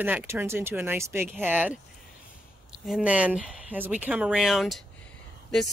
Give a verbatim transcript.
and that turns into a nice big head. And then as we come around, this